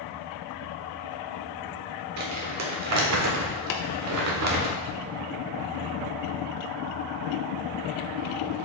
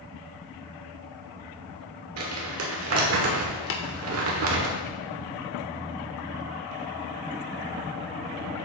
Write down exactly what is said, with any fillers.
(no speech)